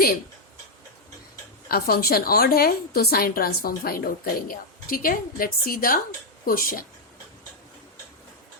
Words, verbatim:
Same, अब function odd है तो साइन ट्रांसफॉर्म फाइंड आउट करेंगे आप, ठीक है। Let's see the question.